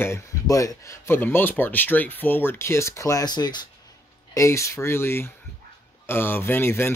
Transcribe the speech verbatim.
Okay, but for the most part, the straightforward Kiss classics, Ace Frehley, uh, Vinnie Vincent.